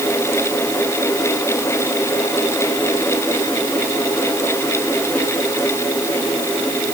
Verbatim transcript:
(no speech)